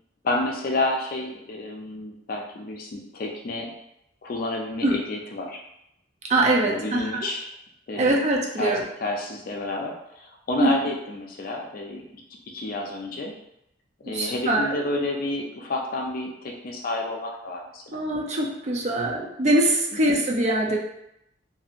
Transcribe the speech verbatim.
Ben mesela şey, emm, belki bilirsin, tekne kullanabilme Hıı. ehliyeti var. A, evet. Bir Hı hı. vinç, Evet, eee, evet, biliyorum. ters telsizle beraber. Onu Hı. elde ettim mesela, eee, iki iki yaz önce. Eee, hedefim Süper. de böyle bir ufaktan bir tekne sahibi olmak var mesela. A, çok güzel. Deniz Hı hı. kıyısı bir yerde